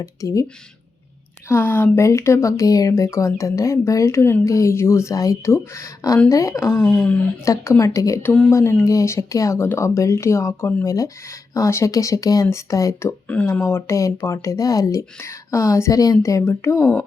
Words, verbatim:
ಮಾಡ್ತೀವಿ. ಬೆಲ್ಟ್ ಬಗ್ಗೆ ಹೇಳಬೇಕು ಅಂತಂದರೆ ಬೆಲ್ಟು ನನಗೆ ಯೂಸ್ ಆಯಿತು. ಅಂದರೆ ತಕ್ಕ ಮಟ್ಟಿಗೆ ತುಂಬ ನನಗೆ ಸೆಕೆ ಆಗೋದು ಆ ಬೆಲ್ಟ್ ಹಾಕ್ಕೊಂಡ್ಮೇಲೆ ಸೆಕೆ ಸೆಕೆ ಅನಿಸ್ತಾ ಇತ್ತು ನಮ್ಮ ಹೊಟ್ಟೆ ಏನು ಪಾರ್ಟ್ ಇದೆ ಅಲ್ಲಿ. ಸರಿ ಅಂತ ಹೇಳ್ಬಿಟ್ಟು